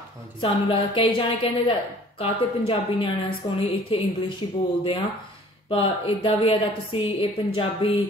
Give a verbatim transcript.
ਸਾਨੂੰ कई जाने कहते काते पंजाबी नियाणिਆਂ सिखाउणी इत्थे इंग्लिश ही बोलते हैं पर इदा भी है तुसीं ये पंजाबी